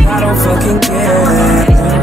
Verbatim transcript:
I don't fucking care.